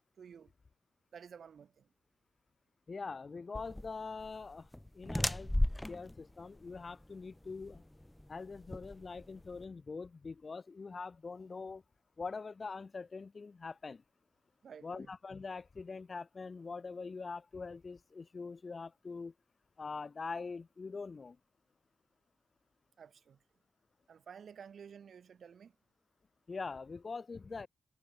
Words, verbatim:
to you. That is the one more thing. Yeah, because the in a healthcare system you have to need to health insurance, life insurance both, because you have don't know whatever the uncertain thing happen. Right, What right, happened? The accident happened. Whatever you have to health is issues, you have to uh, died. You don't know. absolutely. And finally, conclusion, you should tell me. Yeah, because it's the